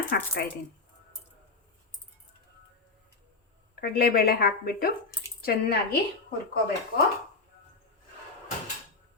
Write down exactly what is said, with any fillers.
ಹಾಕ್ತಾ ಇದ್ದೀನಿ. ಕಡಲೆಬೇಳೆ ಹಾಕಿಬಿಟ್ಟು ಚೆನ್ನಾಗಿ ಹುರ್ಕೋಬೇಕು.